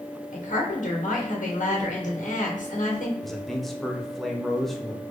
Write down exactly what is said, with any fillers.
A carpenter might have a ladder and an axe, and I think... As a faint spurt of flame rose from the